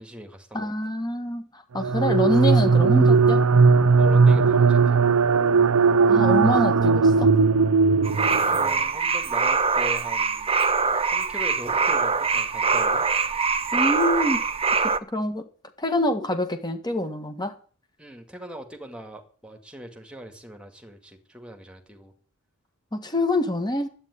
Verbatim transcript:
열심히 갔었던 것 같아. 아, 아 그래? 런닝은 그럼 혼자 뛰어? 어, 런닝은 다 혼자 뛰어. 아, 얼마나 뛰었어? 처음 나갈 때 한 삼 킬로미터에서 오 킬로미터 정도? 그냥 간단하게. 음, 그, 그럼 그- 퇴근하고 가볍게 그냥 뛰고 오는 건가? 음, 퇴근하고 뛰거나 뭐 아침에 좀 시간 있으면 아침 일찍 출근하기 전에 뛰고. 아, 출근 전에?